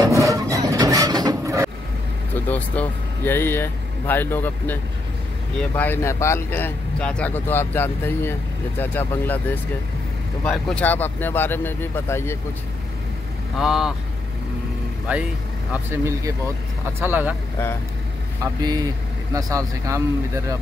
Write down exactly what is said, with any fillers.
तो दोस्तों यही है भाई लोग अपने, ये भाई नेपाल के हैं, चाचा को तो आप जानते ही हैं, ये चाचा बांग्लादेश के। तो भाई कुछ आप अपने बारे में भी बताइए कुछ। हाँ भाई, आपसे मिलके बहुत अच्छा लगा। आप भी इतना साल से काम इधर